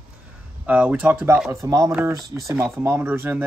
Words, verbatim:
Uh, we talked about our thermometers. You see my thermometers in there.